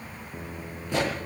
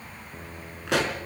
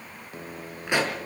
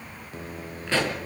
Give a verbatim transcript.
(no speech)